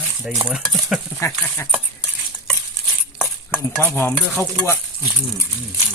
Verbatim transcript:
ได้หมดเพิ่มความหอมด้วยข้าวคั่ว